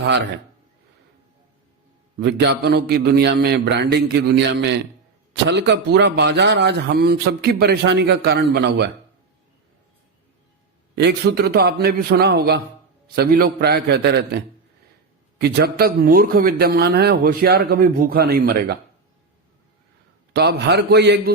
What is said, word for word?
हार है। विज्ञापनों की दुनिया में, ब्रांडिंग की दुनिया में छल का पूरा बाजार आज हम सबकी परेशानी का कारण बना हुआ है। एक सूत्र तो आपने भी सुना होगा, सभी लोग प्राय कहते रहते हैं कि जब तक मूर्ख विद्यमान है, होशियार कभी भूखा नहीं मरेगा। तो अब हर कोई एक दूसरे